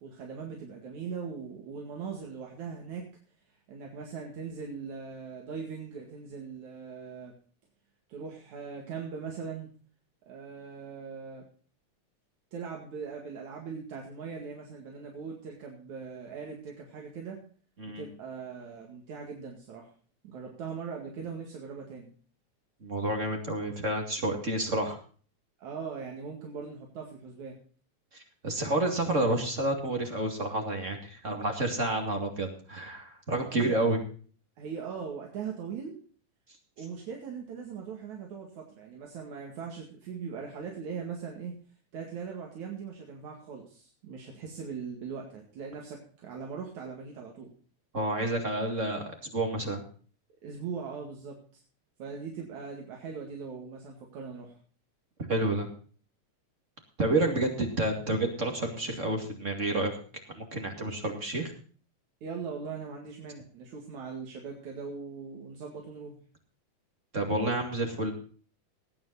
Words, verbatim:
والخدمات بتبقى جميله والمناظر لوحدها هناك، انك مثلا تنزل دايفنج، تنزل تروح كامب مثلا، تلعب بالالعاب بتاعت الميه اللي هي مثلا البنانا بوت، تركب قارب، تركب حاجه كده، بتبقى ممتعه جدا الصراحه. جربتها مره قبل كده ونفسي اجربها تاني. الموضوع جامد قوي فعلا، شوقتني الصراحه. اه يعني ممكن برضه نحطها في الحسبان. بس حوار السفر اربعة وعشرين ساعه ده مقرف قوي صراحه، يعني اربعتاشر ساعه يا نهار ابيض، رقم كبير هي قوي. هي اه وقتها طويل، ومشكلتها ان انت لازم هتروح هناك هتقعد فتره، يعني مثلا ما ينفعش في بيبقى رحلات اللي هي مثلا ايه تلات ليالي اربع ايام، دي مش هتنفعك خالص، مش هتحس بال... بالوقت، هتلاقي نفسك على ما رحت على ما جيت على طول. اه عايزك على الاقل اسبوع مثلا. اسبوع اه بالظبط. فدي تبقى تبقى حلوه دي لو مثلا فكرنا نروح. حلو ده. طب ايه رايك بجد، انت انت بجد طلعت شرم الشيخ اول في دماغي، ايه رايك احنا ممكن نعتمد شرم الشيخ؟ يلا والله انا ما عنديش مانع، نشوف مع الشباب كده ونظبط ونروح. طب والله يا عم زي الفل.